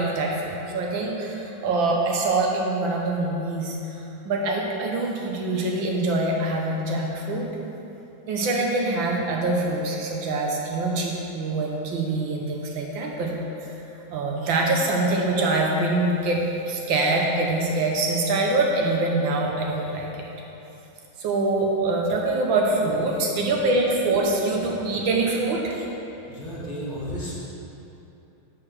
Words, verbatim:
of that film. So I think uh, I saw in one of the movies, but I, I don't usually enjoy having jackfruit. Instead, I can have other fruits such as you know chiku and kiwi and things like that. But uh, that is something which I've been get scared, getting scared since childhood, and even now I don't like it. So, uh, talking about fruits, did your parents force you to eat any fruit? Yeah, they always